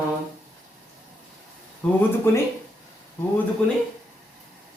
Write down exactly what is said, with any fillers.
ఊదుకుని ఊదుకుని